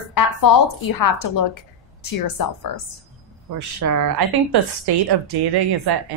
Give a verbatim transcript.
at fault, you have to look to yourself first. For sure. I think the state of dating is that